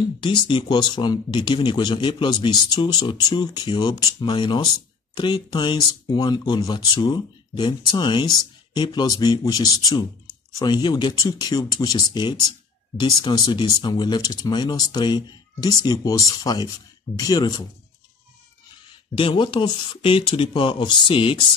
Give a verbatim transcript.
This equals from the given equation a plus b is two, so two cubed minus three times one over two, then times a plus b, which is two. From here we get two cubed, which is eight. This cancels this and we're left with minus three. This equals five. Beautiful. Then what of a to the power of six